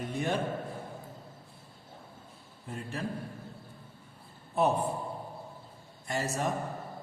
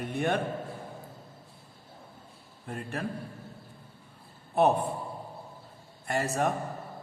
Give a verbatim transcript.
earlier written off as a